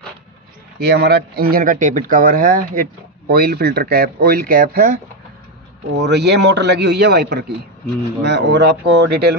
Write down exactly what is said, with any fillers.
ये हमारा इंजन का टेपिट कवर है, ये oil filter cap oil cap है, और ये मोटर लगी हुई है वाइपर की। मैं और आपको डिटेल